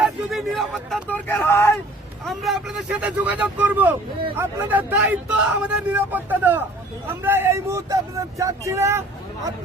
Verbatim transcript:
যদি নিরাপত্তার দরকার হয় আমরা আপনাদের সাথে যোগাযোগ করব। আপনাদের দায়িত্ব আমাদের নিরাপত্তা দেওয়া। আমরা এই মুহূর্তে আপনাদের চাচ্ছি না।